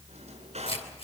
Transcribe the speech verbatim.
(no speech)